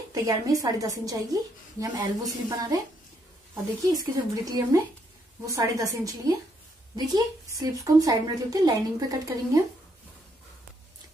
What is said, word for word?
तैयार में साढ़े दस इंच आएगी। ये हम एल्बो स्लीव बना रहे हैं और देखिए इसकी जो विड्थ ली हमने वो साढ़े दस इंच ली है। देखिए स्लीव्स को हम साइड में रख लेते हैं, लाइनिंग पे कट करेंगे हम।